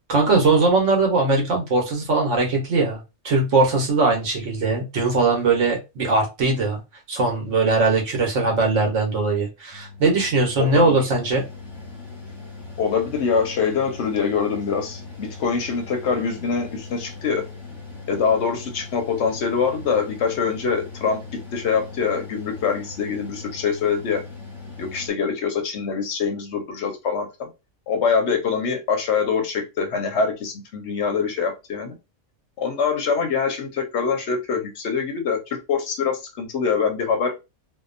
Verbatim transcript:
Kanka son zamanlarda bu Amerikan borsası falan hareketli ya. Türk borsası da aynı şekilde. Dün falan böyle bir arttıydı. Son böyle herhalde küresel haberlerden dolayı. Ne düşünüyorsun? Ne olur Olabilir. sence? Olabilir ya şeyden ötürü diye gördüm biraz. Bitcoin şimdi tekrar yüz bine üstüne çıktı ya. Ya daha doğrusu çıkma potansiyeli vardı da birkaç ay önce Trump gitti şey yaptı ya, gümrük vergisiyle ilgili bir sürü şey söyledi ya. Yok işte gerekiyorsa Çin'le biz şeyimizi durduracağız falan filan. O bayağı bir ekonomiyi aşağıya doğru çekti. Hani herkesin tüm dünyada bir şey yaptı yani. Onun harici ama gene şimdi tekrardan şey yapıyor, yükseliyor gibi de Türk borsası biraz sıkıntılı ya. Ben bir haber